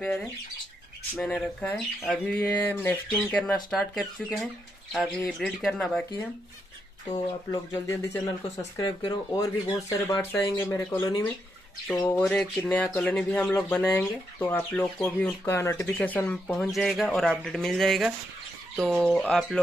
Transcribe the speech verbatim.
प्यारे मैंने रखा है। अभी ये नेस्टिंग करना स्टार्ट कर चुके हैं, अभी ब्रीड करना बाकी है। तो आप लोग जल्दी जल्दी चैनल को सब्सक्राइब करो। और भी बहुत सारे बर्ड्स आएंगे मेरे कॉलोनी में, तो और एक नया कॉलोनी भी हम लोग बनाएंगे, तो आप लोग को भी उनका नोटिफिकेशन पहुंच जाएगा और अपडेट मिल जाएगा। तो आप लोग